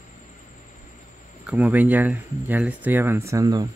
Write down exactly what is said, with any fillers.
Como ven, ya, ya le estoy avanzando